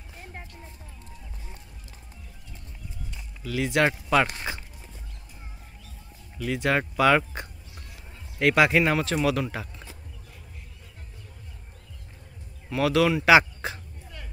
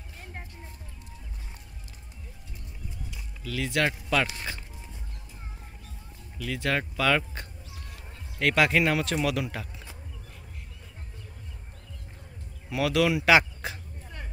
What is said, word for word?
Lizaad park. Lizaad park, এই পাখির নাম হচ্ছে মদন টাক। মদন টাক।